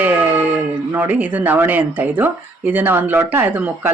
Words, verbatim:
ನೋಡಿ ಇದು ನವಣೆ ಅಂತ. ಇದು ಇದನ್ನ ಒಂದು ಲೋಟ ಇದು ಮುಕ್ಕಾಲು